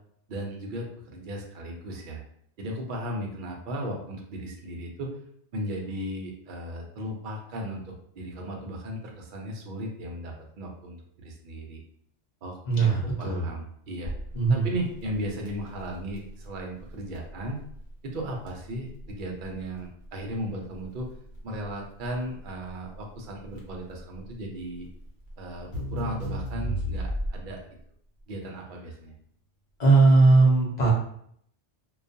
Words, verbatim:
dan juga bekerja sekaligus ya. Jadi aku paham nih kenapa waktu untuk diri sendiri itu menjadi, eee, terlupakan untuk diri kamu atau bahkan terkesannya sulit ya mendapatkan waktu untuk diri sendiri. Oke, Nah, aku betul. paham. Iya. Tapi Mhm. nih yang biasanya menghalangi selain pekerjaan, itu apa sih kegiatan yang akhirnya membuat kamu tuh merelakan, eee, waktu santai berkualitas kamu tuh jadi, eee, berkurang atau bahkan nggak ada gitu? Kegiatan apa biasanya? Mmm, Pak